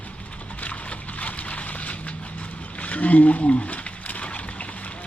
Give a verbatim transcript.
Mm-hmm.